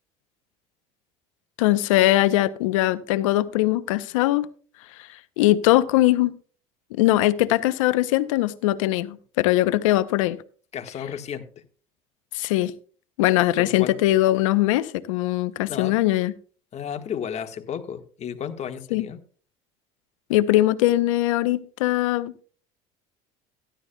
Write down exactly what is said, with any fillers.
Entonces, allá ya tengo dos primos casados y todos con hijos. No, el que está casado reciente no, no tiene hijos, pero yo creo que va por ahí. Casado reciente. Sí. Bueno, de ¿Y reciente te cuánto? digo unos meses, como un- casi un No, año ya. ah, pero igual hace poco. ¿Y cuántos años tenía? Sí. Mi primo tiene ahorita